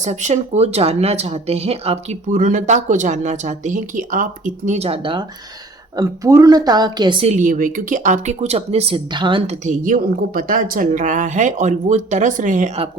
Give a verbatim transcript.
perception को जानना चाहते हैं, आपकी पूर्णता को जानना चाहते हैं कि आप इतनी ज़्यादा पूर्णता कैसे लिए हुए, क्योंकि आपके कुछ अपने सिद्धांत थे, ये उनको पता चल रहा है और वो तरस रहे हैं आपको